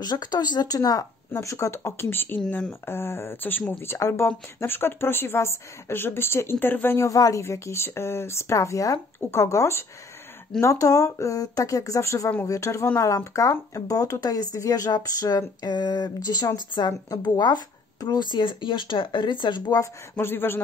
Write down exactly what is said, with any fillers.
że ktoś zaczyna na przykład o kimś innym e, coś mówić, albo na przykład prosi Was, żebyście interweniowali w jakiejś e, sprawie u kogoś, no to e, tak jak zawsze Wam mówię, czerwona lampka, bo tutaj jest wieża przy e, dziesiątce buław, plus jest jeszcze rycerz buław, możliwe, że